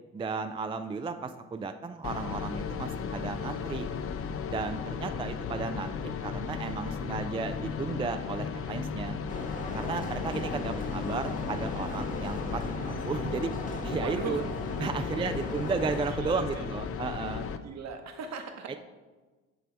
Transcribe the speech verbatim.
Dan alhamdulillah pas aku datang orang-orang itu masih pada ngantri, dan ternyata itu pada ngantri karena emang sengaja ditunda oleh airlines-nya. Karena mereka ini kan dapat kabar ada orang yang telat waktu, jadi ya itu, akhirnya ditunda gara-gara aku doang gitu loh, heeh. Gila. Et